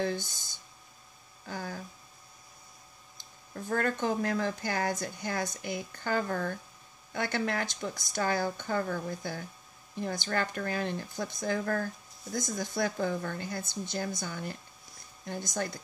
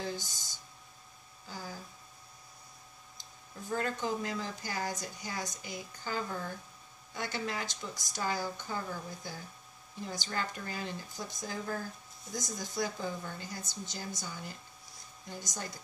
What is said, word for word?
those uh, vertical memo pads. It has a cover, like a matchbook style cover with a, you know, it's wrapped around and it flips over. But this is a flip over and it had some gems on it. And I just like the